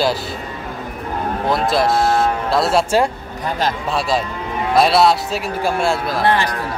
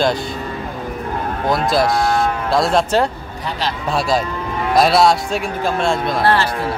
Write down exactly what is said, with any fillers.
পঞ্চাশ পঞ্চাশ দাদা যাচ্ছে ঢাকা ঢাকায়। ভাইরা আসছে কিন্তু ক্যামেরা আসবে না, আসছে না।